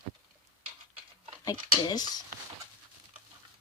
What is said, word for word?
like this.